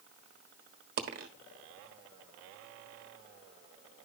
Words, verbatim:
(no speech)